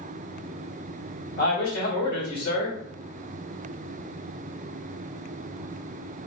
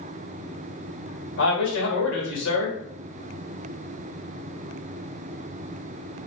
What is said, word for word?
I wish to have a word with you, sir.